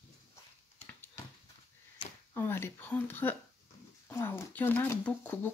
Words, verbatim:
On va les prendre. Waouh, il y en a beaucoup, beaucoup.